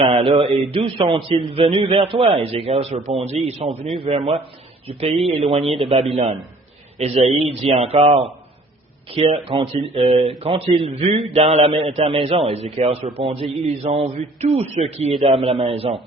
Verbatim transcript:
Là, et d'où sont-ils venus vers toi? Ézéchias répondit, ils sont venus vers moi du pays éloigné de Babylone. Ésaïe dit encore, qu'ont-ils, euh, qu'ont-ils vu dans la, ta maison? Ézéchias répondit, ils ont vu tout ce qui est dans la maison.